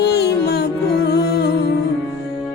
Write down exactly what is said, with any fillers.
মাগো